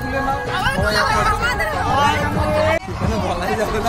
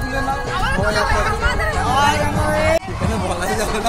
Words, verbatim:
তুলে নাও সবাই আপনাদের এখানে বলাই যাবে না।